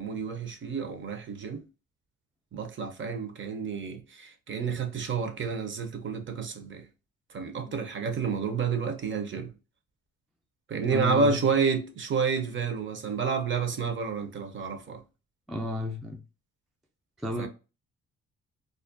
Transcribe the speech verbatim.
مودي وحش فيه او رايح الجيم، بطلع فاهم كأني كأني خدت شاور كده، نزلت كل الطاقة السلبية. فمن أكتر الحاجات اللي مضروب بيها دلوقتي هي الجيم. فاهمني، مع بقى اه شوية شوية فالو، مثلا بلعب لعبة اسمها فالورانت لو تعرفها. اه عارف عارف. طب